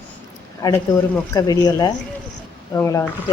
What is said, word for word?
அடுத்து ஒரு மொக்க வீடியோவில் உங்களை வந்துட்டு